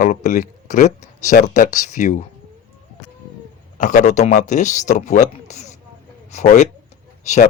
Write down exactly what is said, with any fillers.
Lalu pilih Create Share Text View. Akan otomatis terbuat void share